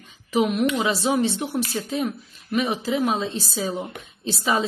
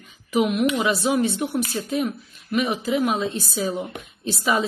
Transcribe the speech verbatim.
Тому разом із Духом Святим ми отримали і силу, і стали